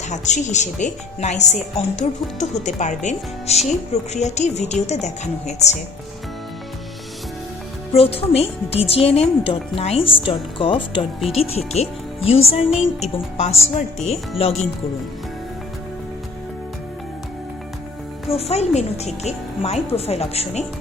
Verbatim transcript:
ধাত্রী হিসেবে নাইসে অন্তর্ভুক্ত হতে পারবেন সেই প্রক্রিয়াটি ভিডিওতে দেখানো হয়েছে। প্রথমে D G N M dot nice dot gov dot B D থেকে ইউজার নেম এবং পাসওয়ার্ড দিয়ে লগ ইন করুন। প্রোফাইল মেনু থেকে মাই প্রোফাইল অপশনে